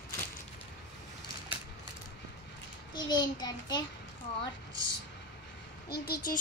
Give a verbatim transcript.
ఇదేంటంటే హార్ట్స్ ఇంటి